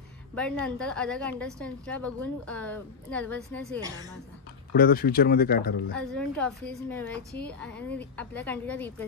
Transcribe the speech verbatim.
But नंतर other कंटेस्टंट्सला बघून nervousness गेला माझा. पुढे आता फ्युचरमध्ये काय ठरवलं? अजून ट्रॉफीज मिळवायची आणि आपल्या कंट्रीला रिप्रेझेंट